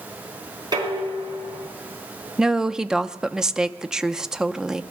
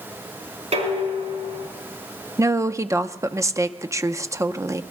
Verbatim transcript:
No, he doth but mistake the truth totally.